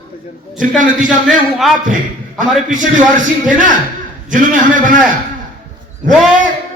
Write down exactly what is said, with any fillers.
जिनका नतीजा मैं हूं, आप हैं, हमारे पीछे भी वारिसीन थे ना जिन्होंने हमें बनाया। वो